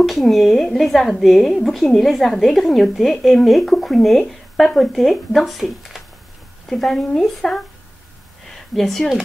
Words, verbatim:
bouquiner, lézarder, bouquiner, lézarder, grignoter, aimer, coucouner, papoter, danser. C'est pas Mimi ça? Bien sûr, il